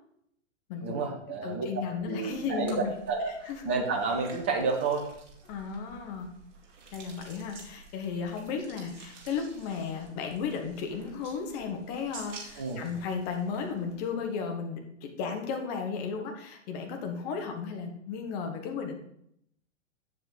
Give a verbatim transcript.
Mình Đúng cũng rồi, không biết tự chuyên ngành nó là cái gì luôn. nền tảng nào mình cũng chạy được thôi. À, ra là vậy ha. Vậy thì hông biết là cái lúc mà bạn quyết định chuyển hướng sang một cái, ơ, Ừm. ngành hoàn toàn mới mà mình chưa bao giờ mình định ch chạm chân vào như vậy luôn á, thì bạn có từng hối hận hay là nghi ngờ về cái quyết định?